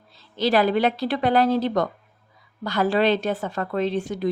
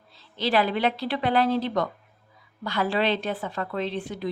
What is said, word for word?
এই দালিবিলাক কিন্তু পেলাই নিদিব। ভালদৰে এতিয়া চাফা কৰি দিছোঁ